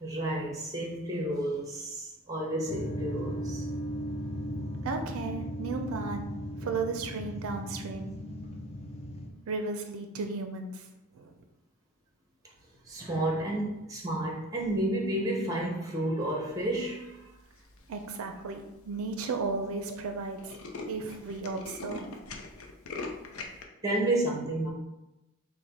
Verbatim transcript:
Right, safety rules. Always safety rules. Okay, new plan. Follow the stream downstream. Rivers lead to humans. Smart and smart, and maybe we will find fruit or fish. Exactly. Nature always provides if we observe. Tell me something now.